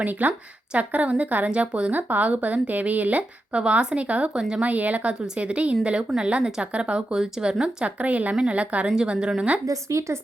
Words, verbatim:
பண்ணிக்கலாம். சக்கரை வந்து கரைஞ்சா போதுங்க, பாகுபதம் தேவையில்லை. இப்போ வாசனைக்காக கொஞ்சமாக ஏலக்காய் தூள் சேர்த்துட்டு இந்தளவுக்கு நல்லா அந்த சக்கரை பாகு கொதிச்சு வரணும். சக்கரை எல்லாமே நல்லா கரைஞ்சி வந்துடணுங்க. இந்த ஸ்வீட்